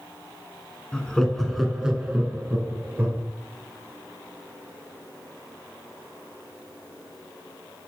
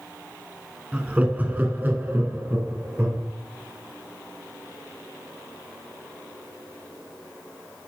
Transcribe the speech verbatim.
(no speech)